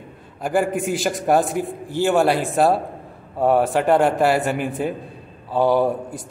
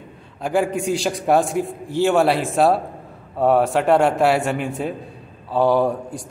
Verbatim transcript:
अगर किसी शख्स का सिर्फ ये वाला हिस्सा सटा रहता है ज़मीन से और इस